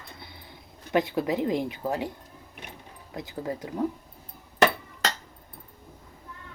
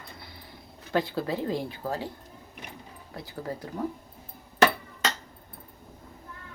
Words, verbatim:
పచ్చి కొబ్బరి వేయించుకోవాలి. పచ్చి కొబ్బరి తురుము